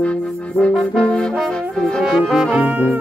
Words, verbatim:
(no speech)